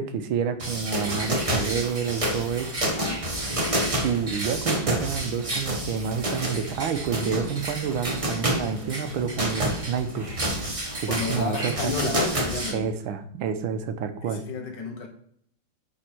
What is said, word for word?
Quisiera como armar la pared y todo eso. Y ya como que eran dos como que más ganas de... Ay, pues de vez en cuando jugamos también la veintiuno, pero con la sniper. Esa, esa, esa tal cual. Fíjate que nunca